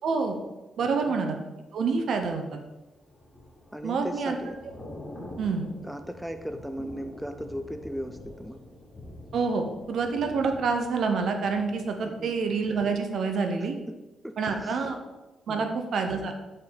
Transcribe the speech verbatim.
हो, बरोबर म्हणालात तुम्ही. दोन्ही फायदा होतात. आणि मग मी त्याच्यासाठी आता ते हं. आता काय करता मग नेमकं आता झोप येते व्यवस्थित तुम्हाला? हो, हो. सुरुवातीला थोडा त्रास झाला मला कारण की सतत हं, ते हं. रील बघायची सवय झालेली. पण आता मला खूप फायदा झाला.